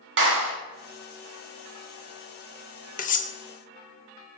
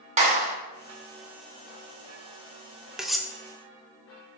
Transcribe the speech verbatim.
(no speech)